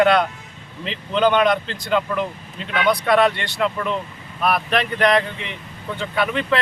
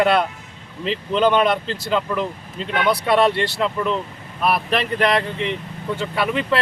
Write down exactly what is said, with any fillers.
మీకు పూలమాల అర్పించినప్పుడు మీకు నమస్కారాలు చేసినప్పుడు ఆ అద్దంకి దయాకి కొంచెం కనువిప్పై